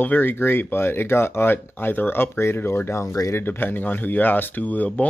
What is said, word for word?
very great, but it got uh, either upgraded or downgraded depending on who you asked. To a